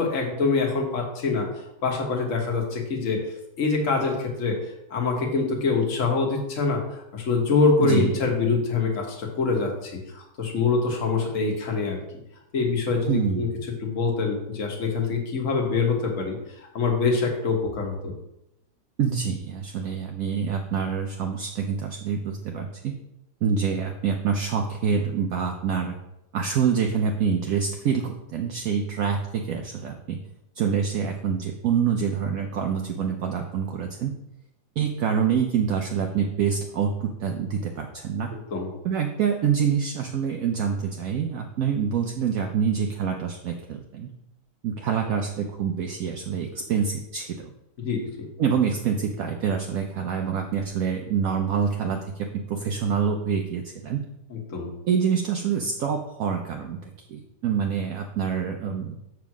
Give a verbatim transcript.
একদমই এখন পাচ্ছি না। পাশাপাশি দেখা যাচ্ছে কি যে, এই যে কাজের ক্ষেত্রে আমাকে কিন্তু কেউ উৎসাহও দিচ্ছে না। আসলে জোর করে জি। ইচ্ছার বিরুদ্ধে আমি কাজটা করে যাচ্ছি। তো স মূলত সমস্যাটা এইখানে আরকি। তো এই বিষয়ে যদি হুম। উম কিছু একটু বলতেন যে আসলে এখান থেকে কিভাবে বের হতে পারি? আমার বেশ একটা উপকার হতো। জি, আসলে আমি আপনার সমস্যাটা কিন্তু আসলেই বুঝতে পারছি। যে আপনি আপনার শখের বা আপনার আসল যেখানে আপনি ইন্টারেস্ট ফিল করতেন, সেই ট্র্যাক থেকে আসলে আপনি চলে এসে এখন যে অন্য যে ধরনের কর্মজীবনে পদার্পণ করেছেন, এই কারণেই কিন্তু আসলে আপনি বেস্ট আউটপুটটা দিতে পারছেন না। একদম। তবে একটা জিনিস আসলে জানতে চাই, আপনি বলছিলেন যে আপনি যে খেলাটা আসলে খেলতেন, খেলাটা আসলে খুব বেশি আসলে এক্সপেনসিভ ছিল। জি, জি। এবং এক্সপেনসিভ টাইপের আসলে খেলা এবং আপনি আসলে নরমাল খেলা থেকে আপনি প্রফেশনালও হয়ে গিয়েছিলেন। একদম। এই জিনিসটা আসলে স্টপ হওয়ার কারণটা কি? মানে আপনার আম